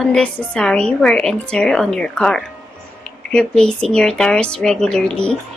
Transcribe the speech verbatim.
unnecessary wear and tear on your car. Replacing your tires regularly